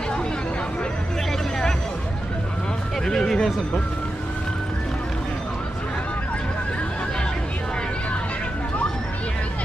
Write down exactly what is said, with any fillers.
Maybe he has some book.